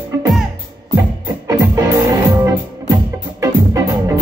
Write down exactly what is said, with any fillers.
(no speech)